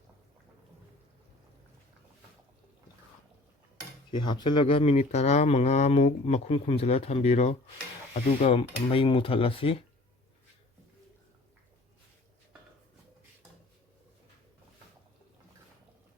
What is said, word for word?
ꯁꯤ ꯍꯥꯞꯆꯤꯜꯂꯒ ꯃꯤꯅꯤꯠ ꯇꯔꯥ ꯃꯉꯥꯃꯨꯛ ꯃꯈꯨꯝ ꯈꯨꯝꯖꯤꯜꯂꯒ ꯊꯝꯕꯤꯔꯣ ꯑꯗꯨꯒ ꯃꯩ ꯃꯨꯊꯠꯂꯁꯤ